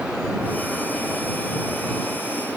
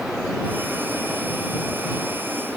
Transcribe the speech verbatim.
(no speech)